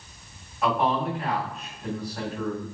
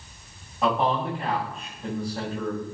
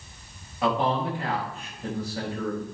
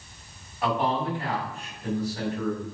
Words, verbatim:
up on the couch in the center